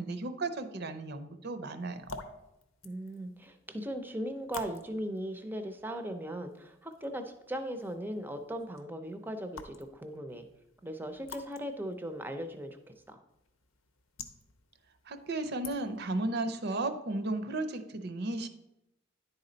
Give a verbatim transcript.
네 효과적이라는 연구도 많아요. 음, 기존 주민과 이주민이 신뢰를 쌓으려면 학교나 직장에서는 어떤 방법이 효과적일지도 궁금해. 그래서 실제 사례도 좀 알려주면 좋겠어. 학교에서는 다문화 수업, 공동 프로젝트 등이